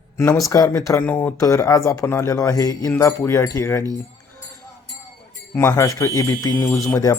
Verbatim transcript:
नमस्कार मित्रांनो, तर आज आपण आलेलो आहे इंदापूर या ठिकाणी महाराष्ट्र ए बी पी न्यूजमध्ये